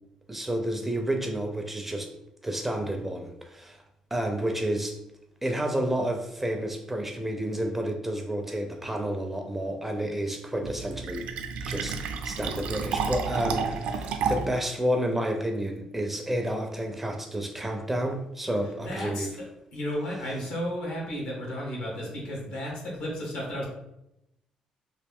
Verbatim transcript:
So there's the original, which is just the standard one, um, which is it has a lot of famous British comedians in, but it does rotate the panel a lot more, and it is quintessentially just standard British. But um, the best one, in my opinion, is eight out of ten Cats does Countdown. So I presume That's you've the, you know what? I'm so happy that we're talking about this because that's the clips of stuff that I was